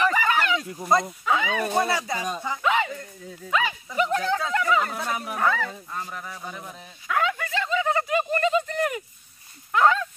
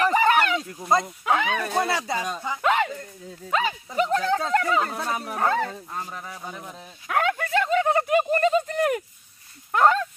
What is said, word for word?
আমরা বারে বারে